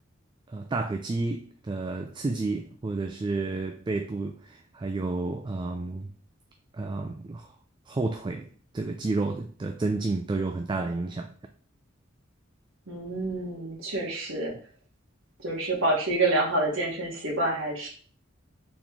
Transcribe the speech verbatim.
呃大膈肌的刺激，或者是背部还有嗯嗯后腿这个肌肉的增进都有很大的影响。嗯，确实，就是保持一个良好的健身习惯还是